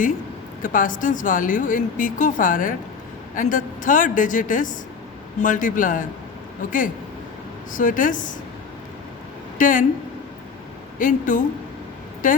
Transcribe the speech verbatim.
the capacitance value in picofarad, and the third digit is multiplier. Okay, so it is ten into